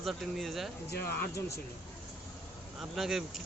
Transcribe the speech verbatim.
নিয়ে যায় যে আটজন ছিল আপনাকে